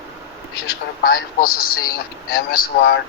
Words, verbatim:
বিশেষ করে file processing, MS word,